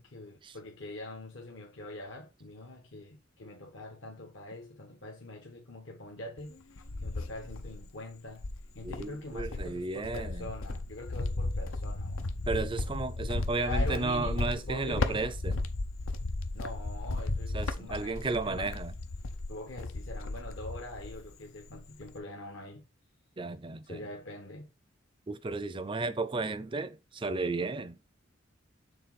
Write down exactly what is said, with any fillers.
Que, porque que ella, un socio mío que iba a viajar, y me dijo, "Ah, que, que me toca dar tanto para eso, tanto para eso", y me ha dicho que como que para un yate, que me toca dar ciento cincuenta. Entonces yo creo que más que eso es por persona, yo creo que eso es por persona, ¿no? Pero eso es como, eso obviamente no, no es que se lo preste. No, eso es, o sea, es alguien que lo maneja. Supongo que sí serán, bueno, dos horas ahí, o yo qué sé cuánto tiempo le dan a uno ahí. Ya, ya, sí. Ya depende. Uf, pero si somos de poco de gente, sale bien.